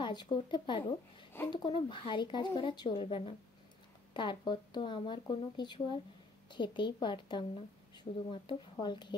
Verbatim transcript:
কাজ করতে পারো, কিন্তু কোনো ভারী কাজ করা চলবে না। তারপর তো আমার কোনো কিছু আর খেতেই পারতাম না, শুধুমাত্র ফল খেয়ে